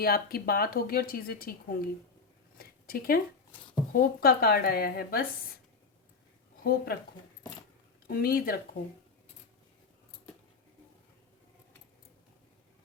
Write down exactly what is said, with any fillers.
ये आपकी बात होगी और चीज़ें ठीक होंगी। ठीक है, होप का कार्ड आया है, बस होप रखो, उम्मीद रखो।